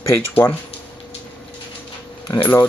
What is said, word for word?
page one, and it loads.